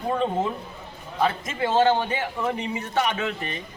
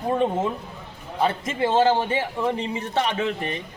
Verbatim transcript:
पूर्ण होऊन आर्थिक व्यवहारामध्ये अनियमितता आढळते.